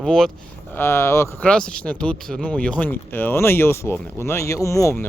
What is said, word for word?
Вот. А лакокрасочне тут, ну, його, воно є условне, воно є умовне.